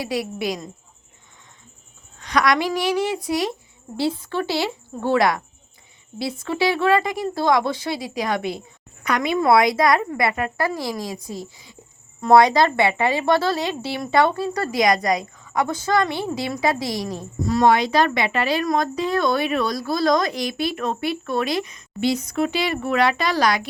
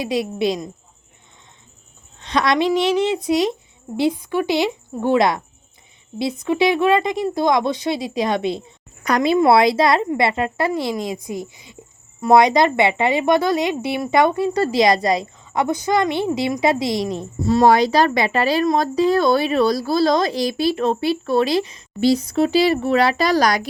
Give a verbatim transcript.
দেখবেন। আমি নিয়ে নিয়েছি বিস্কুটের গুঁড়া। বিস্কুটের গুঁড়াটা কিন্তু অবশ্যই দিতে হবে। আমি ময়দার ব্যাটারটা নিয়ে নিয়েছি। ময়দার ব্যাটারের বদলে ডিমটাও কিন্তু দেওয়া যায়, অবশ্য আমি ডিমটা দিইনি। ময়দার ব্যাটারের মধ্যে ওই রোলগুলো এপিট ওপিট করে বিস্কুটের গুঁড়াটা লাগিয়ে